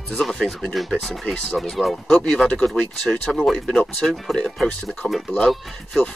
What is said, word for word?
There's other things I've been doing bits and pieces on as well. Hope you've had a good week too. Tell me what you've been up to. Put it in a post in the comment below. Feel free